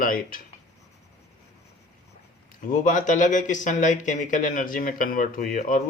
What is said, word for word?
light, वो बात अलग है कि सनलाइट केमिकल एनर्जी में कन्वर्ट हुई है और